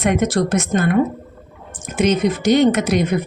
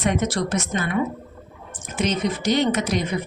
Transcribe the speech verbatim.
అయితే చూపిస్తున్నాను three fifty ఇంకా త్రీ ఫిఫ్టీ